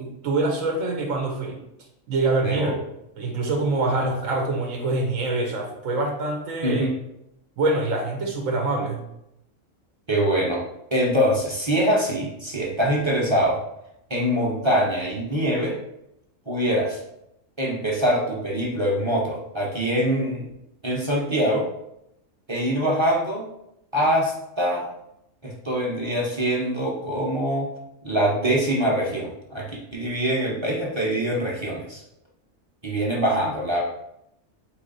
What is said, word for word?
tuve la suerte de que cuando fui, llegué a ver nieve, incluso como bajar los carros con muñecos de nieve, o sea, fue Ujú. bastante bueno y la gente es súper amable. Qué bueno. Entonces, si es así, si estás interesado en montaña y nieve, pudieras empezar tu periplo en moto aquí en, en Santiago e ir bajando hasta, esto vendría siendo como la décima región. Aquí dividen el país, está dividido en regiones y vienen bajando. La